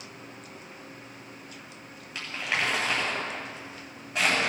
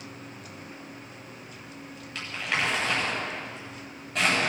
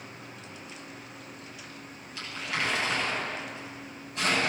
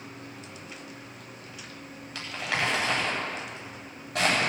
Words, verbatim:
(no speech)